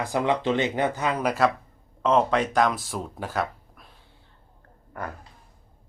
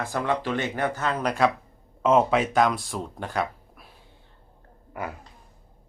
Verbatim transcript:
สำหรับตัวเลขแนวทางนะครับออกไปตามสูตรนะครับอ่า